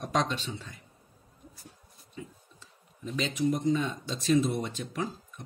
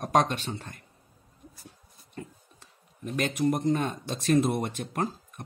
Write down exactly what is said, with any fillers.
અપાકર્ષણ થાય અને બે ચુંબકના દક્ષિણ ધ્રુવો વચ્ચે પણ